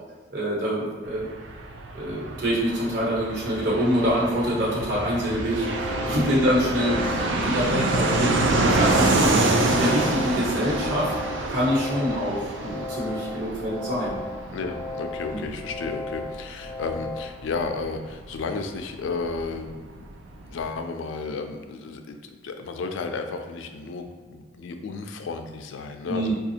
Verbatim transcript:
Äh, da äh, äh, drehe ich mich zum Teil dann irgendwie schnell wieder um oder antworte dann total einsilbig und bin dann schnell wieder weg. In der richtigen Gesellschaft kann ich schon auch ziemlich eloquent sein. Ja, okay, okay, ich verstehe, okay. Ähm, ja, äh, solange es nicht, äh, sagen wir mal, äh, man sollte halt einfach nicht nur nie unfreundlich sein. Ne? Also,